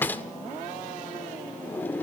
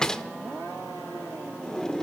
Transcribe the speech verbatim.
(no speech)